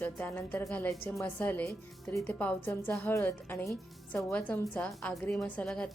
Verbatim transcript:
तर त्यानंतर घालायचे मसाले. तर इथे पाव चमचा हळद आणि सव्वा चमचा आगरी मसाला घातला.